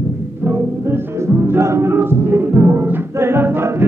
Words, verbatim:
Donde se escuchan los gritos de las patriotas.